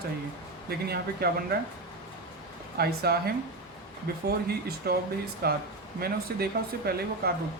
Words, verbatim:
चाहिए, लेकिन यहाँ पे क्या बन रहा है, I saw him before he stopped his car, मैंने उससे देखा उससे पहले वो कार रोक